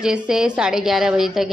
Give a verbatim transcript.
जैसे साढ़े ग्यारह बजे तक